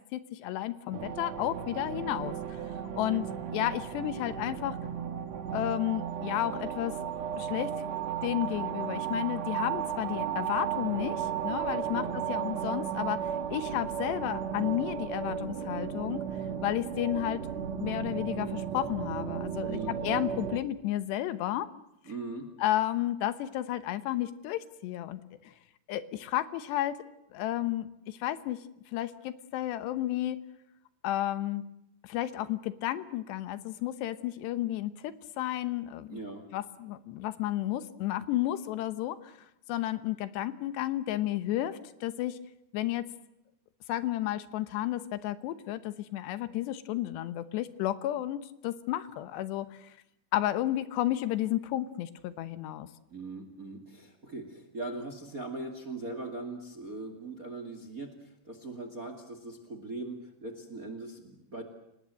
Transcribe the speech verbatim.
zieht sich allein vom Wetter auch wieder hinaus. Und ja, ich fühle mich halt einfach, ähm, ja, auch etwas schlecht denen gegenüber. Ich meine, die haben zwar die Erwartung nicht, ne, weil ich mache das ja umsonst, aber ich habe selber an mir die Erwartungshaltung, weil ich es denen halt mehr oder weniger versprochen habe. Also ich habe eher ein Problem mit mir selber, Mhm. ähm, dass ich das halt einfach nicht durchziehe. Und äh, ich frage mich halt, ähm, ich weiß nicht, vielleicht gibt es da ja irgendwie ähm, vielleicht auch einen Gedankengang. Also es muss ja jetzt nicht irgendwie ein Tipp sein, äh, Ja. was, was man muss, machen muss oder so, sondern ein Gedankengang, der mir hilft, dass ich, wenn jetzt, sagen wir mal, spontan das Wetter gut wird, dass ich mir einfach diese Stunde dann wirklich blocke und das mache. Also, aber irgendwie komme ich über diesen Punkt nicht drüber hinaus. Mhm, mhm. Okay, ja, du hast das ja aber jetzt schon selber ganz äh, gut analysiert, dass du halt sagst, dass das Problem letzten Endes bei